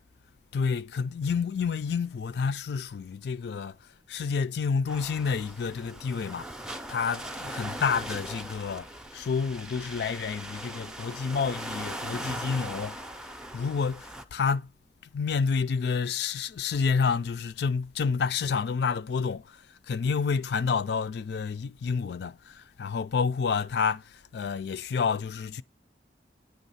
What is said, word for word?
对，可英因为英国它是属于这个世界金融中心的一个这个地位嘛，它很大的这个收入都是来源于这个国际贸易、国际金融。如果它面对这个世世界上就是这这么大市场这么大的波动，肯定会传导到这个英英国的。然后包括啊，它呃也需要就是去。